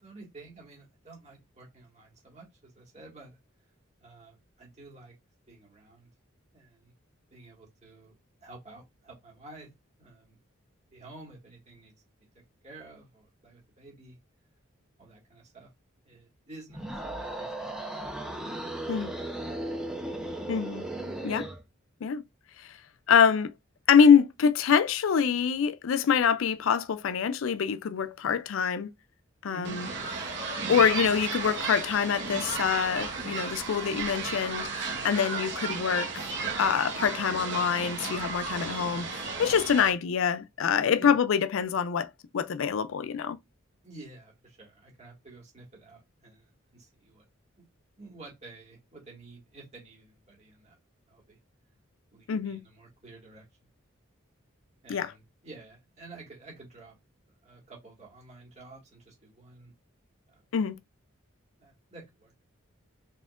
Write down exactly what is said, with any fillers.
the only thing. I mean, I don't like working online so much, as I said, but uh, I do like being around and being able to help out, help my wife, um, be home if anything needs to be taken care of, or play with the baby, all that kind of stuff. It is nice. Mm. Mm. Yeah, yeah. Um, I mean, potentially this might not be possible financially, but you could work part time, um, or you know, you could work part time at this, uh, you know, the school that you mentioned, and then you could work uh, part time online, so you have more time at home. It's just an idea. Uh, it Mm. probably depends on what what's available, you know. Yeah, for sure. I kind of have to go sniff it out and, and see what what they what they need, if they need anybody, and that probably lead me in Hmm. a more clear direction. Yeah. And yeah, and I could I could drop a couple of the online jobs and just do one. Uh, Mhm. that that could work.